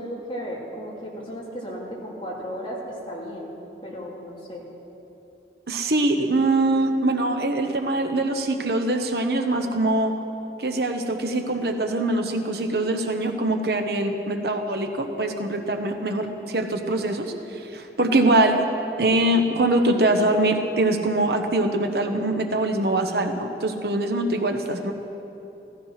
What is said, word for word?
tengo que ver, como que hay personas que solamente con cuatro horas está bien, pero no sé. Sí, mm, bueno, el, el tema de, de los ciclos del sueño es más como que se ha visto que si completas al menos cinco ciclos del sueño, como que a nivel metabólico puedes completar me- mejor ciertos procesos, porque igual eh, cuando tú te vas a dormir tienes como activo tu metal- metabolismo basal, ¿no? Entonces tú en ese momento igual estás como